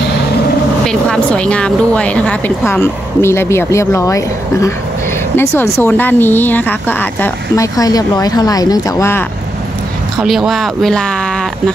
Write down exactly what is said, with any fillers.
เป็นความสวยงามด้วยนะคะเป็นความมีระเบียบเรียบร้อยนะคะในส่วนโซนด้านนี้นะคะก็อาจจะไม่ค่อยเรียบร้อยเท่าไหร่เนื่องจากว่าเขาเรียกว่าเวลา